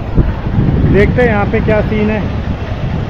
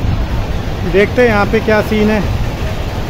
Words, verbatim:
देखते हैं यहाँ पे क्या सीन है।